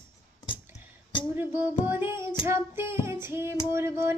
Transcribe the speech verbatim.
উড়বো বলে ঝাঁপ দিয়েছি, মরবো